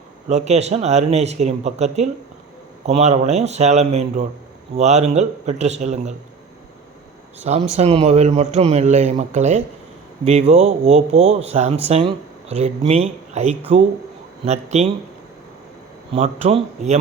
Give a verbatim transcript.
Location Arun ice cream பக்கத்தில், Kumarapalayam, Salem main road. வாருங்கள், பெற்று செல்லுங்கள். சாம்சங் மொபைல் மற்றும் இல்லை மக்களே. Vivo, Oppo, Samsung, Redmi, IQ, nothing மற்றும் எம்